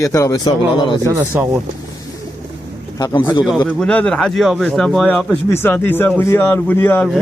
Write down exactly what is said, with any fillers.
Yeter abi sağ ol, Allah razı olsun. Sen de sağ ol. Hakkımızı doldurduk. Bu nedir Hacı abi? Sen bana yapmış misan değilsen bunu al, bunu al.